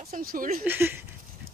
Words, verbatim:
Ça me saoule.